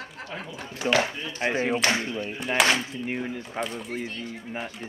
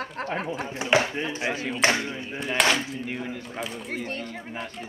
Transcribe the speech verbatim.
I see open late. nine to noon is probably the not busy